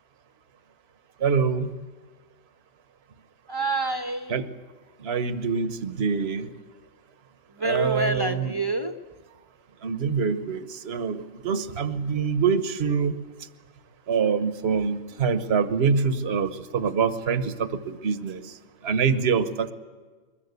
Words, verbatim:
Hello, Hi, Hel- how are you doing today? very well, and Um, you? I'm doing very great. So, just I've been going through um some times that I've been going through uh, some stuff about trying to start up a business, an idea of starting.